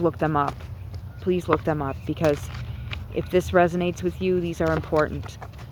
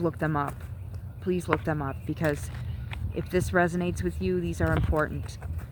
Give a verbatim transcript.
look them up. Please look them up, because if this resonates with you, these are important.